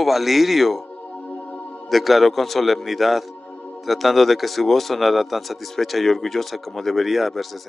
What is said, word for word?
Valirio, declaró con solemnidad, tratando de que su voz sonara tan satisfecha y orgullosa como debería haberse sentido.